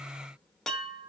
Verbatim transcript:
(no speech)